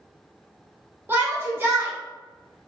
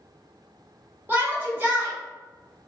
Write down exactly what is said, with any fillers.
Why won't you die?